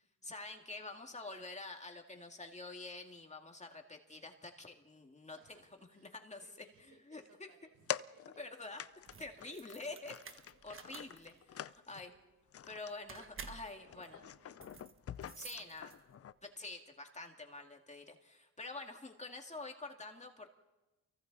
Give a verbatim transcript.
¿Saben qué? Vamos a volver a, a lo que nos salió bien y vamos a repetir hasta que no tengamos nada, no sé. Sí, eso parece. ¿Verdad? Terrible, horrible. Ay, pero bueno, ay, bueno. Sí, nada. Sí, bastante mal, te diré. Pero bueno, con eso voy cortando por,